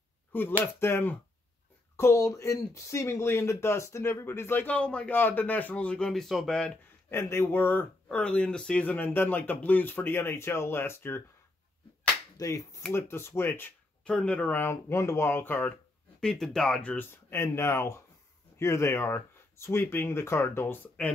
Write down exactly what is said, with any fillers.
who left them cold and seemingly in the dust. And everybody's like, oh my God, the Nationals are going to be so bad. And they were early in the season. And then like the Blues for the N H L last year, they flipped the switch, turned it around, won the wild card, beat the Dodgers. And now here they are, sweeping the Cardinals. And